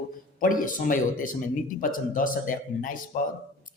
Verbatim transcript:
पढ़िए समय हो, त्यसमा नीति वचन दस अध्याय उन्नाइस पद,